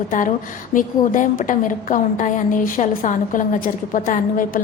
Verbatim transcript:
అవుతారు. మీకు ఉదయం పూట మెరుగ్గా ఉంటాయి. అన్ని విషయాలు సానుకూలంగా జరిగిపోతాయి. అన్ని వైపుల